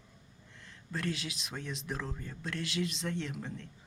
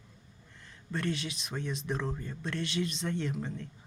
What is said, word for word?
Бережіть своє здоров'я, бережіть взаємини.